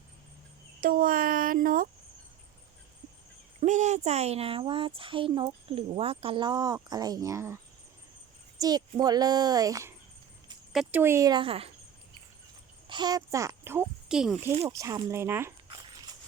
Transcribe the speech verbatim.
ตัวนกไม่แน่ใจนะว่าใช่นกหรือว่ากระรอกอะไรอย่างเงี้ยค่ะจิกหมดเลยกระจุยแล้วค่ะแทบจะทุกกิ่งที่หยกชำเลยนะ